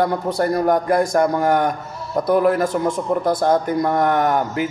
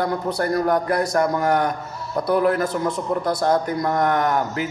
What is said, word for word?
Salamat po sa inyong lahat guys, sa mga patuloy na sumusuporta sa ating mga video.